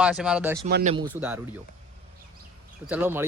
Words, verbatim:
પાસે મારો દશમન ને હું શું દારૂડિયો. તો ચલો મળી